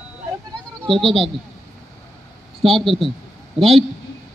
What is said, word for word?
चल कोई बात नहीं, स्टार्ट करते हैं। राइट